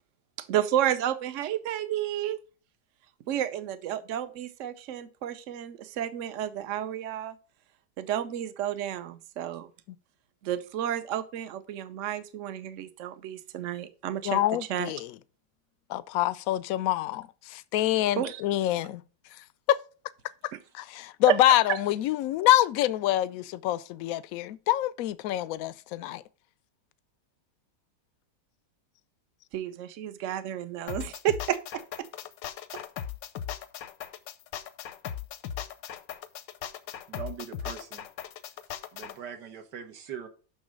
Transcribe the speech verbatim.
The floor is open. Hey, Peggy. We are in the Don't Be section portion segment of the hour, y'all. The Don't Be's go down. So the floor is open. Open your mics. We want to hear these Don't Be's tonight. I'm going to check Don't the chat. Be. Apostle Jamal, stand Ooh. in the bottom when you know good and well you're supposed to be up here. Don't be playing with us tonight. Season. She's gathering those. Don't be the person that brag on your favorite cereal